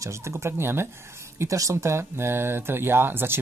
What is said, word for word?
że tego pragniemy i też są te, te ja za Ciebie